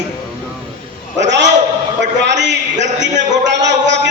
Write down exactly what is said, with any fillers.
बताओ पटवारी भर्ती में घोटाला हुआ कि